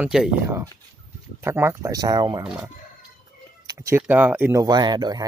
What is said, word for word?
Anh chị thắc mắc tại sao mà mà chiếc uh, Innova đời hai